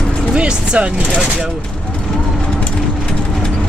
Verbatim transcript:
Wiesz co, nizioł.